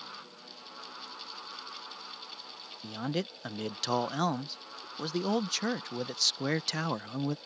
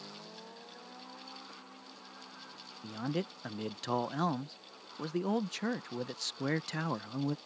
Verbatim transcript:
Beyond it, amid tall elms, was the old church with its square tower hung with